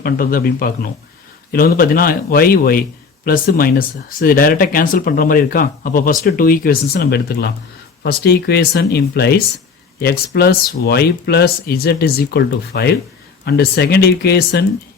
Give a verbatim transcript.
பண்ணுறது அப்படின்னு பார்க்கணும். இதில் வந்து பார்த்தீங்கன்னா ஒய் ஒய் ப்ளஸ் மைனஸ் இது டைரெக்டாக கேன்சல் பண்ணுற மாதிரி இருக்கா. அப்போ ஃபஸ்ட்டு டூ ஈக்குவேஷன்ஸ் நம்ம எடுத்துக்கலாம். First equation implies X plus Y plus Z is equal to five and second equation